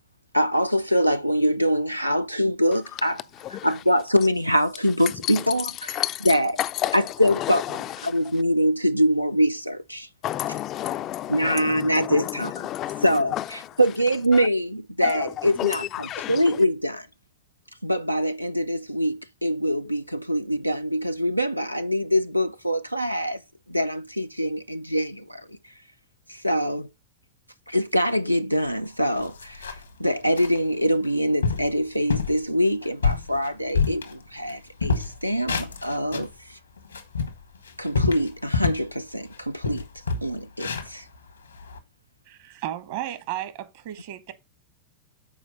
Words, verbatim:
I also feel like when you're doing how-to books, I, I've bought so many how-to books before that I still felt like I was needing to do more research. Nah, not this time. So forgive me that it's not completely done. But by the end of this week, it will be completely done. Because remember, I need this book for a class that I'm teaching in January. So it's got to get done. So the editing, it'll be in its edit phase this week. And by Friday, it will have a stamp of complete, one hundred percent complete on it. All right. I appreciate that.